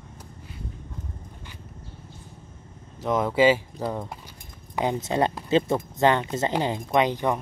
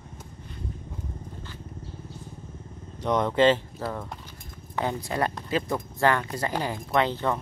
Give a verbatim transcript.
Rồi ok, giờ em sẽ lại tiếp tục ra cái dãy này quay cho